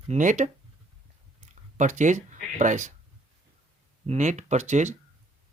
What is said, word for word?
net purchase price, net purchase